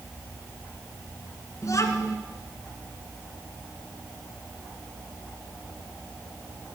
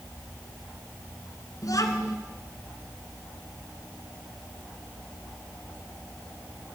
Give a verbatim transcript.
Yeah.